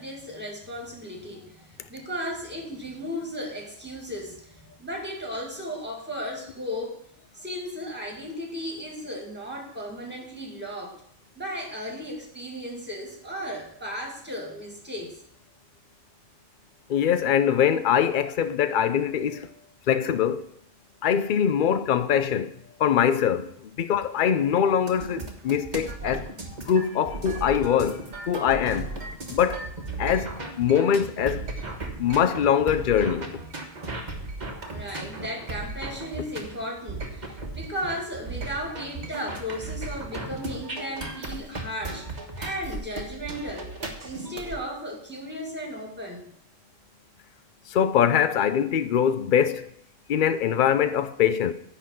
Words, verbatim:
this responsibility because it removes excuses, but it also offers hope since identity is not permanently locked by early experiences or past mistakes. Yes, and when I accept that identity is flexible, I feel more compassion for myself because I no longer see mistakes as proof of who I was, who I am, but as moments as much longer journey. Right, that compassion is important because without it, the process of becoming can feel harsh and judgmental instead of curious and open. So perhaps identity grows best in an environment of patience